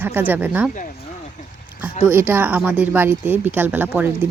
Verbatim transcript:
থাকা যাবে না। তো এটা আমাদের বাড়িতে বিকালবেলা পরের দিন